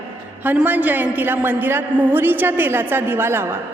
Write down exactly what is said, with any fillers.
हनुमान जयंतीला मंदिरात मोहरीच्या तेलाचा दिवा लावा.